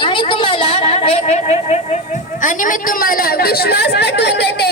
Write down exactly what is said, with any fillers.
आणि मी तुम्हाला आणि मी तुम्हाला विश्वास पटवून देते